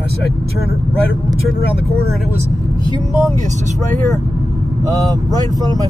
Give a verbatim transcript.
I turned right, turned around the corner and it was humongous, just right here, um, right in front of my